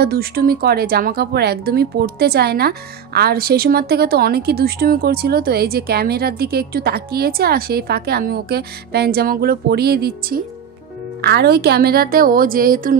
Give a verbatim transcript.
দুষ্টুমি করে, জামা কাপড় একদমই পরতে চায় না। আর সেই সময় থেকে তো অনেকই দুষ্টুমি করছিল, তো এই যে ক্যামেরার দিকে একটু তাকিয়েছে আর সেই ফাঁকে আমি ওকে প্যান্ট জামাগুলো পরিয়ে দিচ্ছি। আর ওই ক্যামেরাতে ও যেহেতু